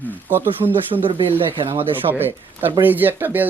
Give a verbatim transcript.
কত সুন্দর সুন্দর বেল দেখেন আমাদের শপে। তারপরে এই যে একটা বেল